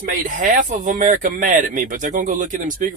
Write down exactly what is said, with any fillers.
made half of America mad at me, but they're going to go look at them speaker